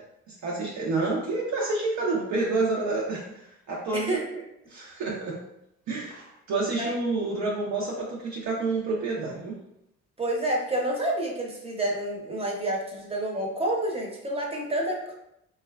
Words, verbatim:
Você tá assistindo? Não, que tu assiste, cara? Tu perdeu duas horas à toa. Tu assistiu o Dragon Ball só pra tu criticar com propriedade, viu? Pois é, porque eu não sabia que eles fizeram um live action de Dragon Ball. Como, gente? Aquilo lá tem tanta